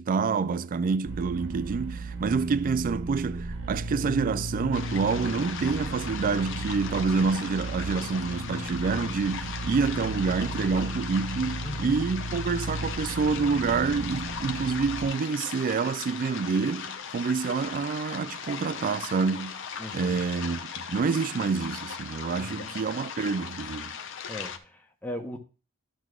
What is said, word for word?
tal, basicamente, pelo LinkedIn, mas eu fiquei pensando, poxa, acho que essa geração atual não tem a facilidade que talvez a nossa gera, a geração dos meus pais tiveram de ir até um lugar, entregar um currículo e conversar com a pessoa do lugar, e, inclusive convencer ela a se vender, convencer ela a, a te contratar, sabe? É, não existe mais isso, assim, eu acho que é uma perda, inclusive. É, é o